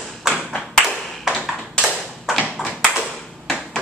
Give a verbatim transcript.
(no speech)